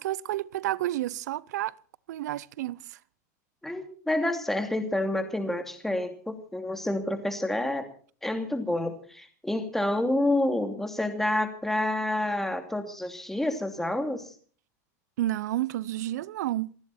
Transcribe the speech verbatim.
que eu escolhi pedagogia só para cuidar de criança. Vai dar certo, então, em matemática aí, você no professor é, é muito bom. Então, você dá para todos os dias essas aulas? Não, todos os dias não.